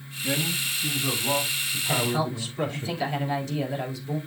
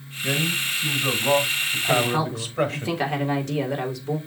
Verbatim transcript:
Then seems to have lost the power of expression. I think I had an idea that I was born.